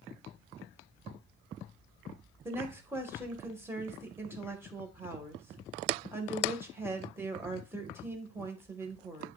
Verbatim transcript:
The next question concerns the intellectual powers, under which head there are thirteen points of inquiry.